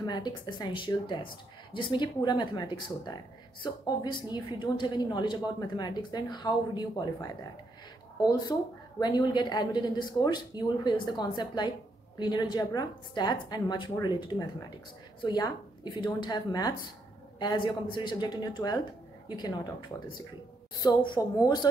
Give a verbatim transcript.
Mathematics essential test जिसमें कि पूरा मैथमेटिक्स होता है. So obviously if you don't have any knowledge about mathematics then how would you qualify that. Also, when you will get admitted in this course, you will face the concept like linear algebra, stats, and much more related to mathematics. So yeah, if you don't have maths as your compulsory subject in your twelfth, you cannot opt for this degree. So for more